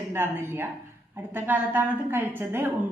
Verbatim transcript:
ഉണ്ടായിരുന്നില്ല. അടുത്ത കാലത്താണ് ഇത് കഴിച്ചത്.